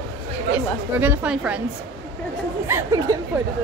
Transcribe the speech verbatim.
We're gonna find friends. I'm getting pointed at.